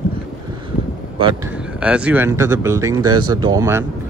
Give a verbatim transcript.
But as you enter the building, there's a doorman